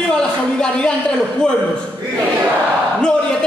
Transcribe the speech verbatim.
¡Viva la solidaridad entre los pueblos! ¡Viva! ¡Gloria!